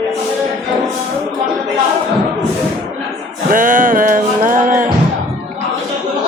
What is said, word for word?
Na na na na.